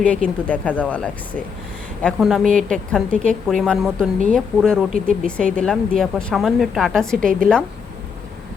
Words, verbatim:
ছিঁড়ে কিন্তু দেখা যাওয়া লাগছে। এখন আমি এটা এখান থেকে পরিমাণ মতন নিয়ে পুরো রুটিতে বিছাই দিলাম, দিয়ে পর সামান্য একটু আটা ছিটাই দিলাম।